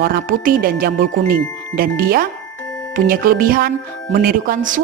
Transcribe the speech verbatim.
warna putih dan jambul kuning, dan dia punya kelebihan menirukan suara